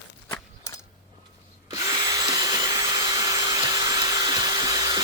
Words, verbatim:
(no speech)